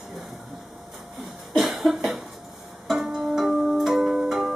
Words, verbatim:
(no speech)